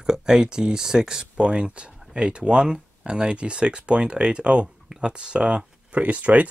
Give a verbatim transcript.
eighty-six point eight one and eighty-six point eight zero. That's uh, pretty straight.